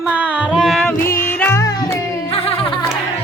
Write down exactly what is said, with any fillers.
મારા વીરા રે